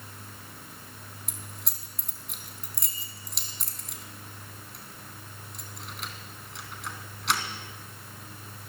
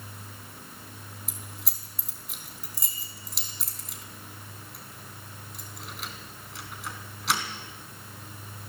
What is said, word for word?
(no speech)